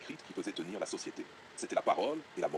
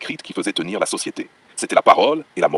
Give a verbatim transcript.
écrite qui faisait tenir la société. C'était la parole et la morale.